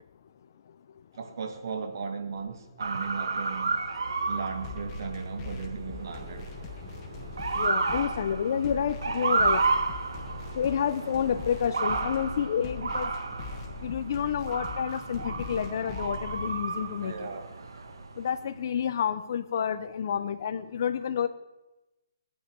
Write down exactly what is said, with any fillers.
Of course, fall apart in months, ending up in landfills and you know polluting the planet. Yeah, understandable. Yeah, you're right. You're right. So it has its own repercussions. I mean, see, A, because you do you don't know what kind of synthetic leather or the whatever they're using to make it. Yeah. So that's like really harmful for the environment, and you don't even know